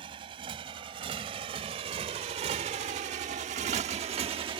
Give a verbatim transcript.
(no speech)